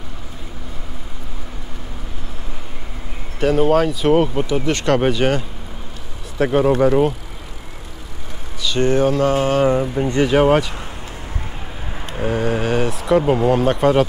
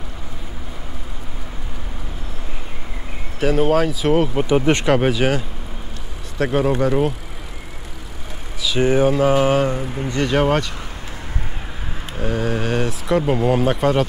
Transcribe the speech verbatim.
ten łańcuch, bo to dyszka będzie z tego roweru, czy ona będzie działać z korbą, bo mam na kwadrat